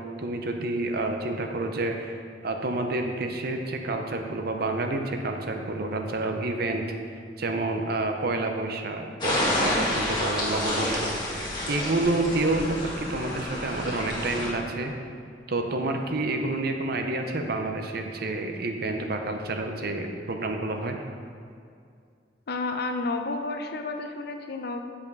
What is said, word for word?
তুমি যদি চিন্তা করো যে তোমাদের দেশের যে কালচারগুলো বা বাঙালির যে কালচারগুলো, কালচারাল ইভেন্ট যেমন পয়লা বৈশাখ, এগুলো দিয়েও কি তোমাদের সাথে আমাদের অনেকটাই মিল আছে। তো তোমার কি এগুলো নিয়ে কোনো আইডিয়া আছে, বাংলাদেশের যে ইভেন্ট বা কালচারাল যে প্রোগ্রামগুলো হয়? আর নববর্ষের কথা শুনেছি, নব